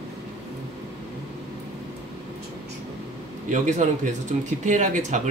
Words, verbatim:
여기서는 그래서 좀 디테일하게 잡을